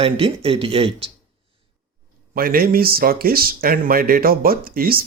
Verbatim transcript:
nineteen eighty-eight. My name is Rakesh and my date of birth is